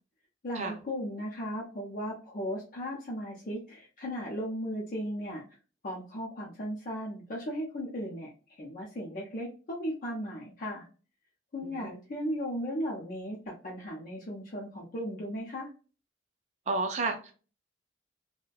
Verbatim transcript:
หลายกค่ะลุ่มนะคะพบว่าโพสต์ภาพสมาชิกขณะลงมือจริงเนี่ยพร้อมข้อความสั้นๆก็ช่วยให้คนอื่นเนี่ยเห็นว่าสิ่งเล็กๆก็มีความหมายค่ะคุณอือฮึอยากเชื่อมโยงเรื่องเหล่านี้กับปัญหาในชุมชนของกลุ่มดูไหมคะ อ๋อค่ะ